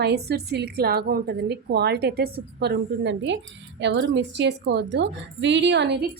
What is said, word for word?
Mysore silk లాగా ఉంటుందండి. Quality అయితే సూపర్ ఉంటుందండి, ఎవరు మిస్ చేసుకోవద్దు. వీడియో అనేది